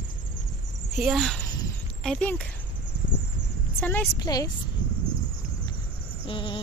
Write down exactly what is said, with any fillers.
Yeah, I think it's a nice place. Mm.